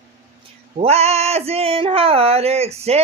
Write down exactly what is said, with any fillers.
Wise and hard, except